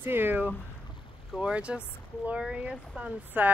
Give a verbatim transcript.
To gorgeous, glorious sunset.